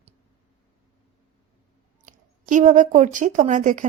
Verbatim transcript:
কিভাবে করছি তোমরা দেখে